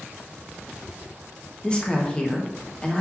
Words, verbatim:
this crowd here, and I